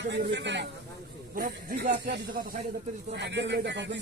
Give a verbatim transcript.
Bro, juga saya bisa kata saya dari terus terus